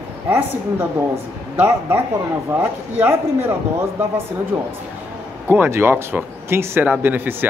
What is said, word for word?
a segunda dose da, da Coronavac e a primeira dose da vacina de Oxford. Com a de Oxford, quem será beneficiado?